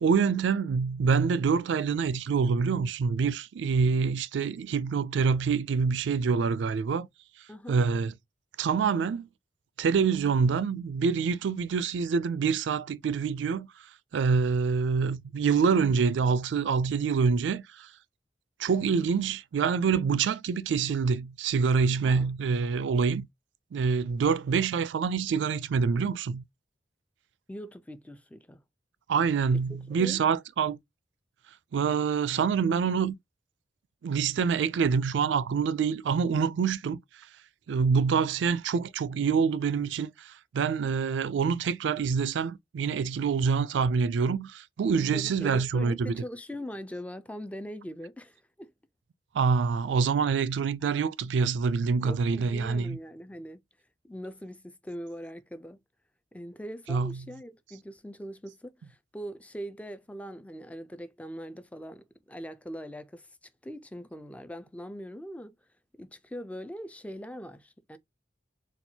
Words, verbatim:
O yöntem bende dört aylığına etkili oldu biliyor musun? Bir e, işte hipnoterapi gibi bir şey diyorlar galiba. E, Aha. Tamamen televizyondan bir YouTube videosu izledim. Bir saatlik bir video. E, Yıllar önceydi. altı altı yedi yıl önce. Çok ilginç. Yani böyle bıçak gibi kesildi sigara içme e, olayım. E, dört beş ay falan hiç sigara içmedim biliyor musun? YouTube videosuyla. Aynen. Peki Bir kim? saat al. Eee, sanırım ben onu listeme ekledim. Şu an aklımda değil ama unutmuştum. Eee, Bu tavsiyen çok çok iyi oldu benim için. Ben eee, onu tekrar izlesem yine etkili olacağını tahmin ediyorum. Bu Evet, ücretsiz versiyonuydu elektronikle bir de. çalışıyor mu acaba? Tam deney gibi. Aa, o zaman elektronikler yoktu piyasada bildiğim Yoktu kadarıyla. Yani bilmiyorum yani hani nasıl bir sistemi var arkada. ya, Enteresanmış ya YouTube videosunun çalışması. Bu şeyde falan hani arada reklamlarda falan alakalı alakasız çıktığı için konular. Ben kullanmıyorum ama çıkıyor böyle şeyler var.